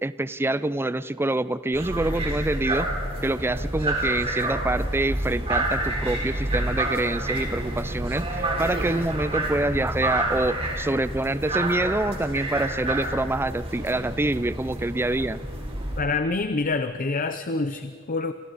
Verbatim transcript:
especial como lo era un psicólogo, porque yo un psicólogo tengo entendido que lo que hace es como que en cierta parte enfrentarte a tus propios sistemas de creencias y preocupaciones para que en un momento puedas ya sea o sobreponerte ese miedo o también para hacerlo de forma más adaptativa y vivir como que el día a día. Para mí, mira, lo que hace un psicólogo